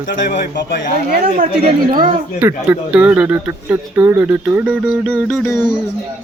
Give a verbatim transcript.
ಏನೋ ಮಾಡ್ತಿದ್ಯಾ ನೀನು?